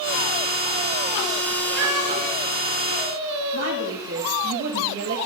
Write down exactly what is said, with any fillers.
My belief is you wouldn't be elected.